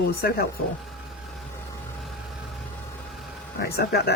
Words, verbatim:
So helpful. All right, so I've got that